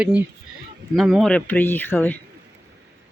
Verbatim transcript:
Сьогодні на море приїхали.